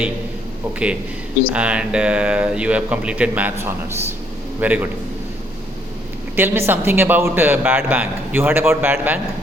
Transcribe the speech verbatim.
Okay, yes. And uh, you have completed maths honors. Very good. Tell me something about uh, Bad Bank. You heard about Bad Bank?